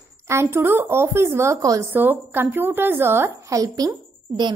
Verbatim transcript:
And to do office work also, computers are helping them.